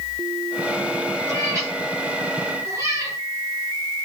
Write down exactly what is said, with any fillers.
(no speech)